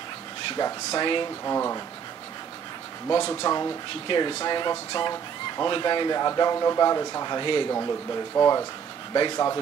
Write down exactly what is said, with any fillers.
She got the same um, muscle tone. She carried the same muscle tone. Only thing that I don't know about is how her head gonna look. But as far as based off of